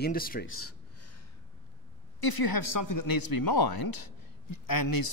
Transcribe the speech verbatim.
industries. If you have something that needs to be mined and needs